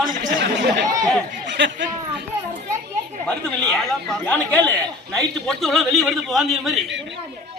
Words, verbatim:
வருது வெளியே யானு கேளு நைட்டு பொட்டு வெளியே வருது வாங்கிற மாதிரி